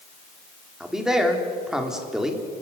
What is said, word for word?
I'll be there, promised Billy.